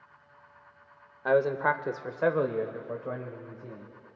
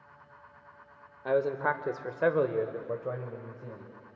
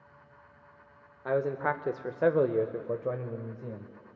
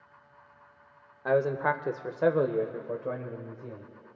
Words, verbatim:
I was in practice for several years before joining the museum.